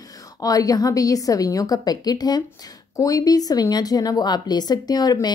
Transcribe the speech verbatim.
और यहाँ पे ये सवैयों का पैकेट है, कोई भी सवैयाँ जो है ना वो आप ले सकते हैं। और मैं